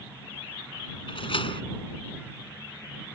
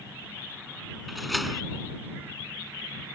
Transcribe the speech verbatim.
(no speech)